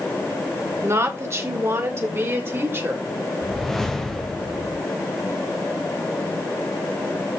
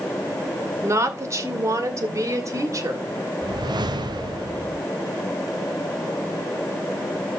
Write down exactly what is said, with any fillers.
Not that she wanted to be a teacher.